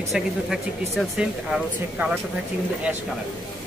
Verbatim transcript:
এটা কিন্তু থাকছে ক্রিস্টাল সিল্ক আর হচ্ছে কালারটা থাকছে কিন্তু অ্যাশ কালার।